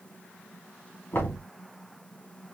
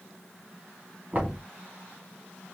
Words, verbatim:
(no speech)